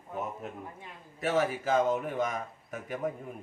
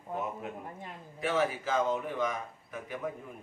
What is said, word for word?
ขอเพิ่นแต่ว่าสิกล่าวเอาเลยว่าตั้งแต่มาอยู่